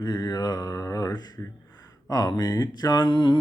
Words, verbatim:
আসি আমি চান